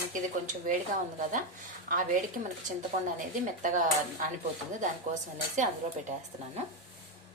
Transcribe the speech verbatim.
ఇది కొంచెం వేడిగా ఉంది కదా, ఆ వేడికి మనకి చింతపండు అనేది మెత్తగా ఆనిపోతుంది. దానికోసం అనేసి అందులో పెట్టేస్తున్నాను.